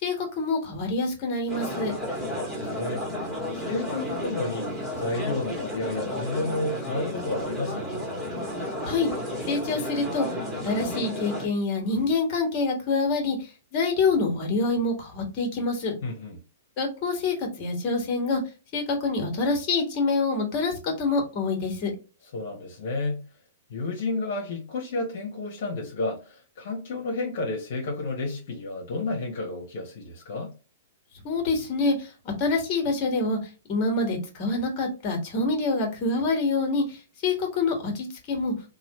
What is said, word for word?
計画も変わりやすくなります。仕事リズムに材料の違いやお金の感じ方はありました？はい、成長すると新しい経験や人間関係が加わり、材料の割合も変わっていきます。うんうん。学校生活や挑戦が性格に新しい一面をもたらすことも多いです。そうなんですね。友人が引っ越しや転校したんですが、環境の変化で性格のレシピにはどんな変化が起きやすいですか？そうですね。新しい場所では今まで使わなかった調味料が加わるように、性格の味付けも